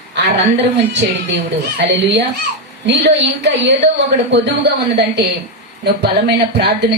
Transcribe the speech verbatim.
ఆ రంధ్రం ఉంచాడు దేవుడు. హల్లెలూయా. నీలో ఇంకా ఏదో ఒకటి కొదువుగా ఉన్నదంటే నువ్వు బలమైన ప్రార్థన